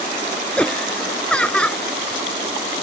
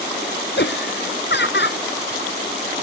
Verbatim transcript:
(no speech)